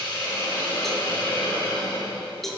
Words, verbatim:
(no speech)